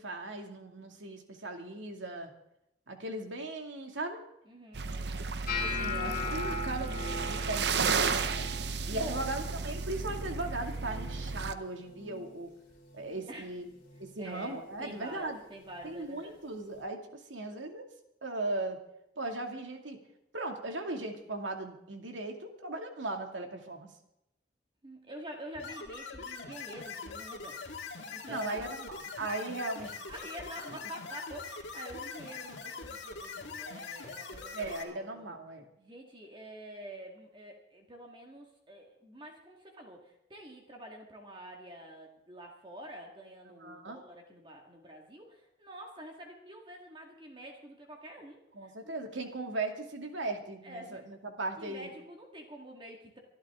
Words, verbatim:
faz, não, não se especializa, aqueles bem, sabe? Uhum. E advogado também, principalmente advogado que tá inchado hoje em dia, o, o, esse, esse é, ramo, é de verdade. Tem, vários, tem muitos, aí tipo assim, às vezes, uh, pô, já vi gente, pronto, eu já vi gente formada em direito trabalhando lá na teleperformance. Eu já, eu já vi direito de engenheiro. Não, aí, aí realmente. É, aí é normal, é. Gente, é, é, pelo menos, é, mas como você falou, T I trabalhando para uma área lá fora, ganhando uhum. dólar aqui no, no Brasil, nossa, recebe mil vezes mais do que médico, do que qualquer um. Com certeza, quem converte se diverte é, nessa, nessa parte e aí. E médico não tem como meio que